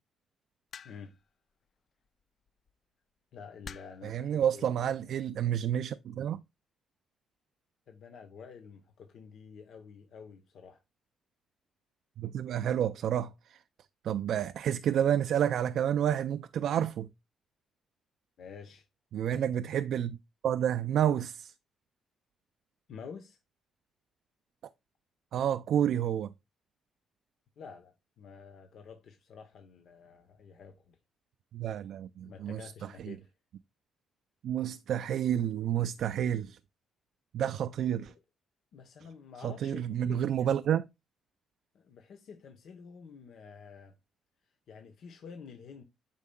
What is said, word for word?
مم. لا ال- انا فاهمني؟ بحب واصله معاه الايه الايميجينيشن بتاعه. بحب انا اجواء المحققين دي قوي قوي بصراحه. بتبقى حلوه بصراحه. طب حس كده بقى نسالك على كمان واحد ممكن تبقى عارفه، ماشي. بما انك بتحب الموضوع ده. ماوس. ماوس. اه كوري هو. لا لا، ما جربتش بصراحه ال- اي حاجه كوري. لا لا ما اتجهتش مستحيل. ناحيتها. مستحيل مستحيل. ده خطير. بس انا ما اعرفش خطير من غير يعني. مبالغه. بحس تمثيلهم آه، يعني في شويه من الهند.